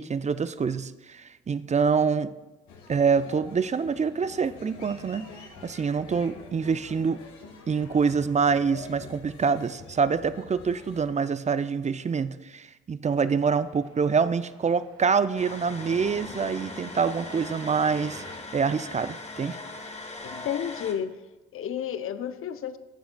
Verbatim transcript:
entre outras coisas. Então, é, eu tô deixando meu dinheiro crescer, por enquanto, né? Assim, eu não tô investindo em coisas mais, mais complicadas, sabe? Até porque eu tô estudando mais essa área de investimento. Então, vai demorar um pouco para eu realmente colocar o dinheiro na mesa e tentar alguma coisa mais é, arriscada, entende? Entendi. E, meu filho, você